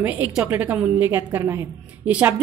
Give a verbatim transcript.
हमें एक चॉकलेट का मूल्य ज्ञात करना है। ये शाब्दिक